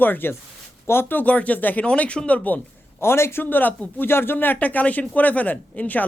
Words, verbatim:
Gorgeous, কত gorgeous দেখেন, অনেক সুন্দর বোন, অনেক সুন্দর আপু, পূজার জন্য একটা কালেকশন করে ফেলেন ইনশাআল্লাহ।